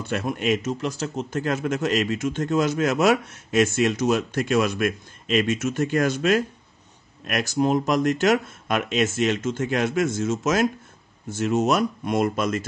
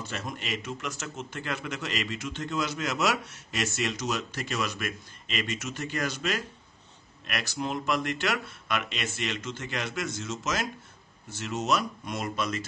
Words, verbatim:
এখন এ টু প্লাসটা কোথা থেকে আসবে দেখো এ বি টু থেকেও আসবে আবার এ সি এল টু থেকেও আসবে এ বি টু থেকে আসবে x mole per litre R A C L two থেকে আসবে zero point zero one mole per litre